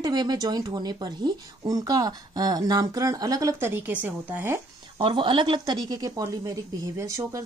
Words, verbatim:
वे में ज्वाइंट होने पर ही उनका नामकरण अलग अलग तरीके से होता है और वो अलग अलग तरीके के पॉलीमेरिक बिहेवियर शो करते हैं।